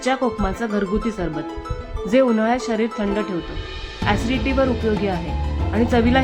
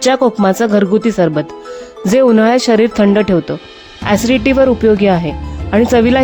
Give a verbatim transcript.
च्या कोकमाचं घरगुती सरबत, जे उन्हाळ्यात शरीर थंड ठेवतं, ॲसिडिटीवर उपयोगी आहे आणि चवीला